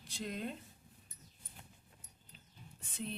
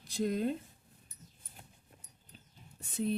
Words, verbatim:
J C